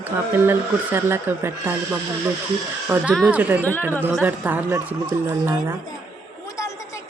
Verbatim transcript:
ఆ పిల్లలకు కూడా సెర్లాక్ పెట్టాలి మా మమ్మీకి. మా జున్ను చూడండి అక్కడ దోగడుతా అన్నాడు చిన్న పిల్లలాగా.